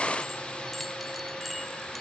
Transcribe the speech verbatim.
(no speech)